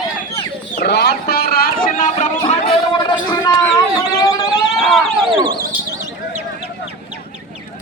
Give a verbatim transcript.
రాత రాసిన బ్రహ్మదేవుడు వచ్చిన